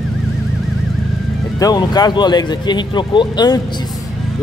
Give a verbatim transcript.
Então, no caso do Alex aqui, a gente trocou antes